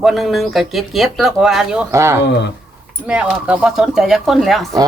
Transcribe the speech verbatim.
บ่หนึ่งหนึ่งก็เก็บเก็บแล้วก็ว่าอยู่แม่ออกก็บ่สนใจจักคนแล้ว